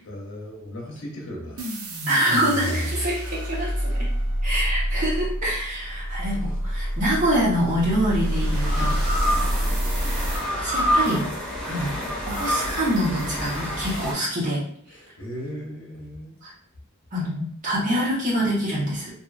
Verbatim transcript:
お腹空いてくるな。お腹空いてきますね。あれも名古屋のお料理でいうと、私やっぱりコース感動のやつが結構好きで、えー、あの食べ歩きができるんです。